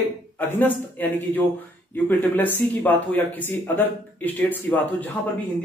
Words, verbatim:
अधीनस्थ यानी कि जो यूपी ट्रिपल एस सी की बात हो या किसी अदर स्टेट्स की बात हो, जहां पर भी हिंदी